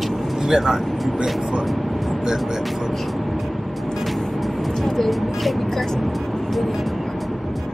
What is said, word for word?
You bet not. You bet fuck. You bet bet fuck. Okay, we can't be cursing.